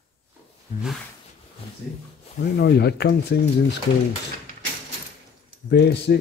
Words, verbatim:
Mm-hmm. I didn't know you had canteens in schools. Basic.